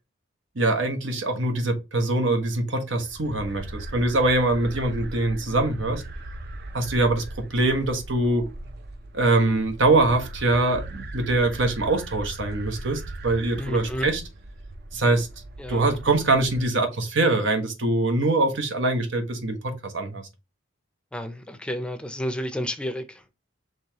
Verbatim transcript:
ja, eigentlich auch nur dieser Person oder diesem Podcast zuhören möchtest. Wenn du jetzt aber jemand mit jemandem den zusammenhörst, hast du ja aber das Problem, dass du, ähm, dauerhaft ja mit der vielleicht im Austausch sein müsstest, weil ihr drüber Mhm. sprecht. Das heißt, du Ja. hast kommst gar nicht in diese Atmosphäre rein, dass du nur auf dich allein gestellt bist und den Podcast anhörst. Ah, okay, na, das ist natürlich dann schwierig.